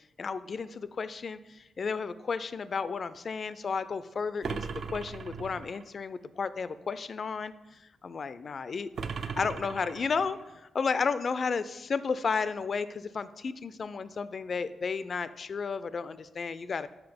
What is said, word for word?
and I will get into the question, and they'll have a question about what I'm saying. So I go further into the question with what I'm answering with the part they have a question on. I'm like, nah, it, I don't know how to, you know? I'm like, I don't know how to simplify it in a way because if I'm teaching someone something that they not sure of or don't understand, you gotta